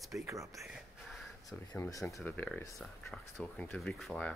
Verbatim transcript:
speaker up there so we can listen to the various uh, trucks talking to Vic via